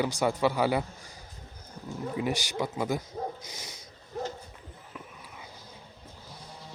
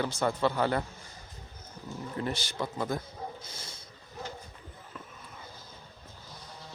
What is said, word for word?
Yarım saat var, hala güneş batmadı.